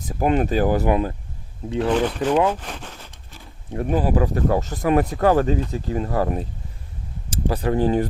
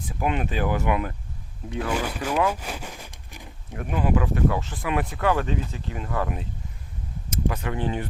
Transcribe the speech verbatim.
Пам'ятаєте, я з вами бігав, розкривав, від одного провтикав. Що саме цікаве, дивіться, який він гарний по сравненню з